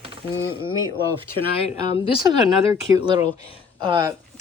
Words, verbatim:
meatloaf tonight. Um, this is another cute little uh,